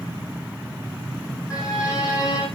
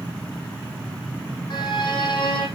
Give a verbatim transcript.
(no speech)